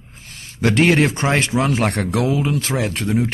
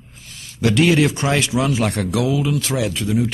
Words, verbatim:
The deity of Christ runs like a golden thread through the New